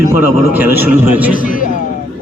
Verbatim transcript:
এরপর আবারও খেলা শুরু হয়েছে।